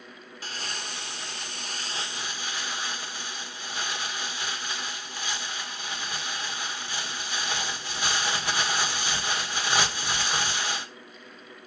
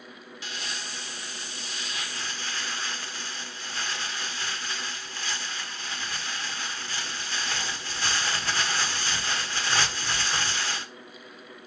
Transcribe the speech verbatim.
(no speech)